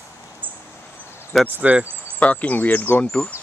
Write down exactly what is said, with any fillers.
That's the parking we had gone to.